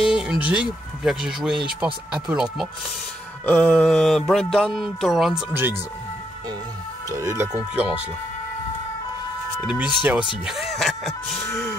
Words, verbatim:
une jig, bien que j'ai joué, je pense, un peu lentement. Euh, Brendan Torrance Jigs. Il y a de la concurrence là. Il y a des musiciens aussi.